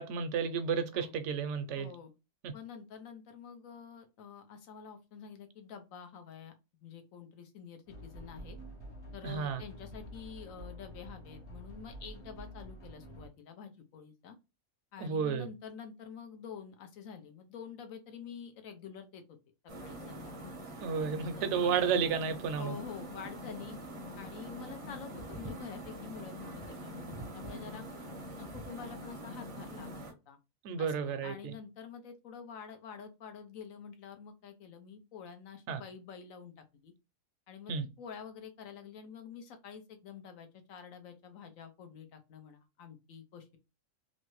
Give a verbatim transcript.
म्हणता येईल, की बरेच कष्ट केले म्हणता येईल. हो. मग नंतर-नंतर मग अ, अ, असा मला ऑप्शन सांगितला, की डब्बा हवा आहे. म्हणजे कोणतरी सीनियर सिटिझन आहेत. तर अ, हां. त्यांच्यासाठी अ, डबे हवेत म्हणून मग एक डबा चालू केला सुरुवातीला भाजी-पोळीचा आणि मग होय. नंतर-नंतर मग दोन असे झाले. मग दोन डबे तरी मी रेग्युलर देत होते सकाळी, संध्याकाळी. होय. मग असं तिथं वाढ झाली का नाही पुन्हा हो, मग? हो. वाढ झाली आणि मला चालत होतं म्हणजे बऱ्यापैकी मिळत होते त्याच्यामधून. त्यामुळे जरा अ, कुटुंबाला पण असा हातभार लागत होता, असं. बरोबर आहे आणि की. नंतर मग ते थोडं वाढ वाढत-वाढत गेलं म्हटल्यावर मग काय केलं मी पोळ्यांना अशी हां. बाई-बाई लावून टाकली आणि मग ती हं. पोळ्या वगैरे करायला लागली आणि मग मी सकाळीच एकदम डब्याच्या चार डब्याच्या भाज्या फोडणी टाकणं म्हणा, आमटी, कोशिंबीर